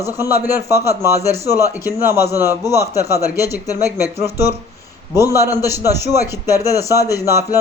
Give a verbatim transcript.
Namazı kılınabilir fakat mazereti olan ikindi namazını bu vakte kadar geciktirmek mekruhtur. Bunların dışında şu vakitlerde de sadece nafile